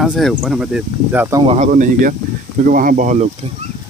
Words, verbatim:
यहाँ से है ऊपर, मैं जाता हूँ वहाँ तो नहीं गया क्योंकि वहाँ बहुत लोग थे।